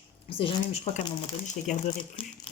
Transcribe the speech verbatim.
On sait jamais, mais je crois qu'à un moment donné, je les garderai plus.